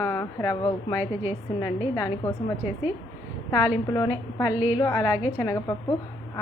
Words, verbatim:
రవ్వ ఉప్మా అయితే చేస్తుండండి. దానికోసం వచ్చేసి తాలింపులోనే పల్లీలు అలాగే శనగపప్పు